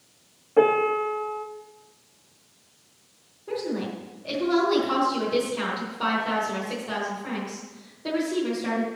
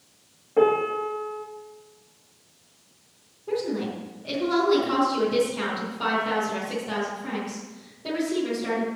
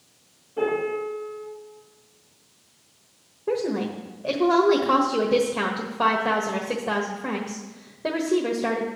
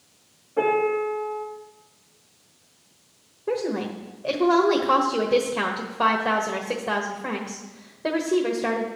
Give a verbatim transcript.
Certainly. It will only cost you a discount of five thousand or six thousand francs. The receiver started